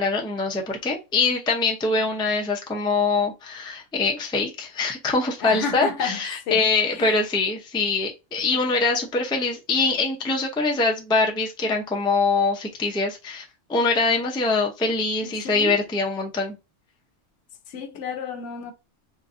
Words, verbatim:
Claro, no sé por qué. Y también tuve una de esas como eh, fake, como falsa. Sí. Eh, pero sí, sí. Y uno era súper feliz. Y, e incluso con esas Barbies que eran como ficticias, uno era demasiado feliz y se Sí, divertía un montón. sí, claro, no, no.